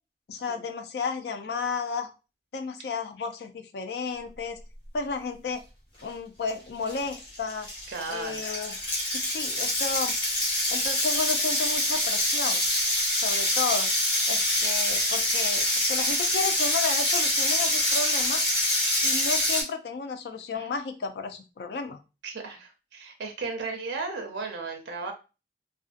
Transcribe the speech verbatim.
O sea, demasiadas llamadas, demasiadas voces diferentes, pues la gente um, pues molesta. Claro. Eh, y sí, eso, entonces uno siente mucha presión, sobre todo, este, porque, porque la gente quiere que uno le dé soluciones a sus problemas y no siempre tengo una solución mágica para sus problemas. Claro. Es que en realidad, bueno, el trabajo